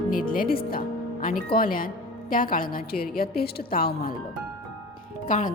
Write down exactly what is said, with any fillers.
न्हिदलें दिसता आनी कोल्यान त्या काळंगाचेर यथेश्ट ताव मारलो. काळंग